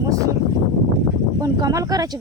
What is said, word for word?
मस्त पण कमाल करायची